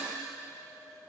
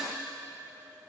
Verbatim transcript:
(no speech)